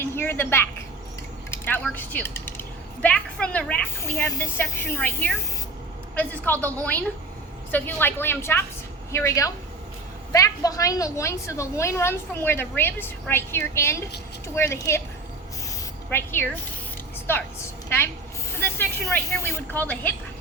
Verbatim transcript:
And here the back. That works too. Back from the rack, we have this section right here. This is called the loin. So if you like lamb chops, here we go. Back behind the loin, so the loin runs from where the ribs right here end to where the hip right here starts, okay? So this section right here we would call the hip.